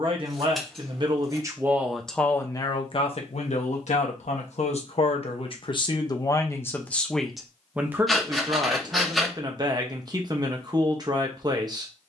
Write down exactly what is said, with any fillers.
Right and left, in the middle of each wall, a tall and narrow Gothic window looked out upon a closed corridor which pursued the windings of the suite. When perfectly dry, tie them up in a bag and keep them in a cool, dry place.